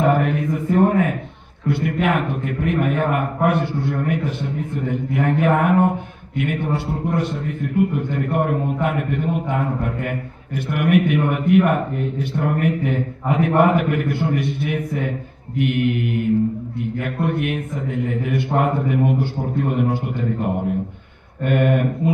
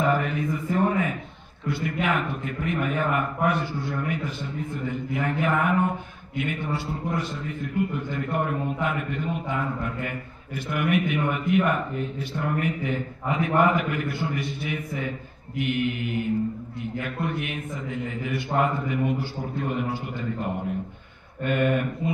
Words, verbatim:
La realizzazione, questo impianto che prima era quasi esclusivamente al servizio del, di Langherano, diventa una struttura al servizio di tutto il territorio montano e pedemontano, perché è estremamente innovativa e estremamente adeguata a quelle che sono le esigenze di, di, di accoglienza delle, delle squadre del mondo sportivo del nostro territorio. Eh, un